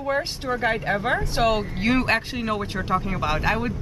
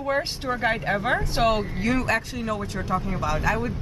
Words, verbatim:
Worst tour guide ever, so you actually know what you're talking about. I would